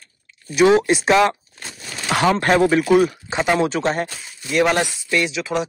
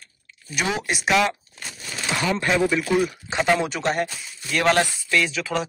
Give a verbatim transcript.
जो इसका हम्प है वो बिल्कुल खत्म हो चुका है। ये वाला स्पेस जो थोड़ा